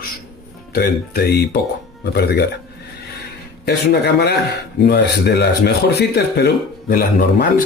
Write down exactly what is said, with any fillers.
pues, treinta y poco, me parece que era. Es una cámara, no es de las mejorcitas, pero de las normales.